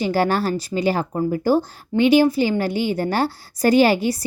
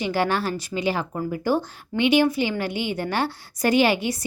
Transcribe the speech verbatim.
ಶೇಂಗಾನ ಹಂಚ ಮೇಲೆ ಹಾಕ್ಕೊಂಡ್ಬಿಟ್ಟು ಮೀಡಿಯಮ್ ಫ್ಲೇಮ್ನಲ್ಲಿ ಇದನ್ನು ಸರಿಯಾಗಿ